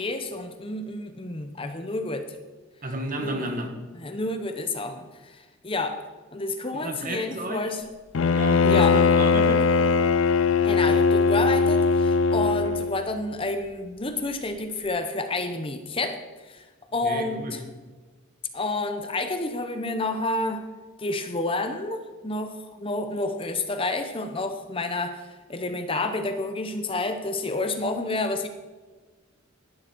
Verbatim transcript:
Es und mm, mm, mm. Also nur gut. Also nam, nam, nam, nam. Nur gute Sachen. Ja, und das kommen sie jedenfalls. Ja. Genau, ich habe dort gearbeitet und war dann ähm, nur zuständig für, für ein Mädchen. Und, hey, cool. und eigentlich habe ich mir nachher geschworen, nach, nach, nach Österreich und nach meiner elementarpädagogischen Zeit, dass ich alles machen werde, was ich